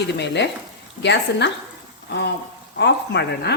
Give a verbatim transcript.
ಇದ ಮೇಲೆ ಗ್ಯಾಸನ್ನು ಆಫ್ ಮಾಡೋಣ.